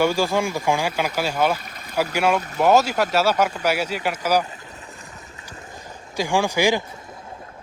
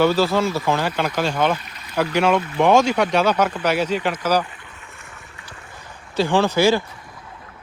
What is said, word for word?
ਵੀ ਦੋਸਤੋ ਤੁਹਾਨੂੰ ਦਿਖਾਉਣੇ ਆ ਕਣਕਾਂ ਦੇ ਹਾਲ। ਅੱਗੇ ਨਾਲੋਂ ਬਹੁਤ ਹੀ ਜ਼ਿਆਦਾ ਫਰਕ ਪੈ ਗਿਆ ਸੀ ਕਣਕ ਦਾ, ਤੇ ਹੁਣ ਫੇਰ